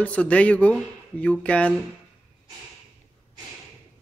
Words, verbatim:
So there you go, you can